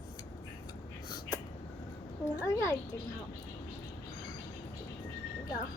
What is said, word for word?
อร่อยจริงเหรอ